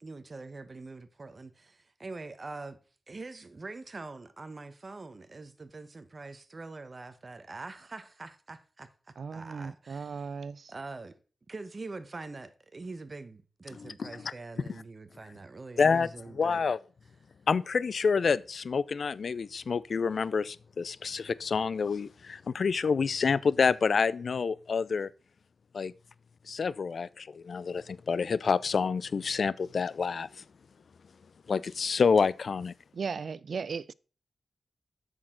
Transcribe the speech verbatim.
knew each other here, but he moved to Portland. Anyway, uh, his ringtone on my phone is the Vincent Price Thriller laugh that, ah, oh my gosh. Uh, because he would find that, he's a big Vincent Price fan, and he would find that really That's amusing. Wild. I'm pretty sure that Smoke and I, maybe Smoke, you remember the specific song that we, I'm pretty sure we sampled that, but I know other, like, several actually, now that I think about it, hip-hop songs who've sampled that laugh. Like, it's so iconic. Yeah, yeah, it's